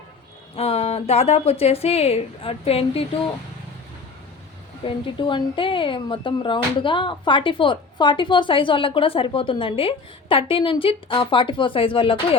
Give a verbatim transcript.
దాదాపు వచ్చేసి twenty two twenty two అంటే మొత్తం రౌండ్గా forty four forty four size వాళ్ళకు కూడా సరిపోతుందండి. థర్టీ నుంచి ఫార్టీ ఫోర్ సైజ్ వాళ్ళకు